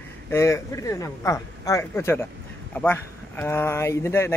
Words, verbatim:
ആ ചേട്ടാ. അപ്പം ഇതിൻ്റെ